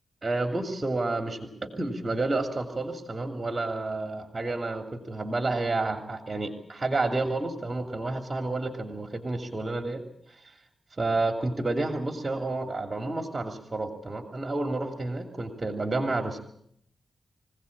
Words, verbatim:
آه بص، هو مش مش مجالي اصلا خالص، تمام، ولا حاجه انا كنت بحبها، لا هي ع- يعني حاجه عاديه خالص، تمام. وكان واحد صاحبي هو اللي كان واخدني الشغلانه ديت. فكنت بديها. بص، هو على العموم مصنع رسيفرات، تمام. انا اول ما رحت هناك كنت بجمع الرسيفرات.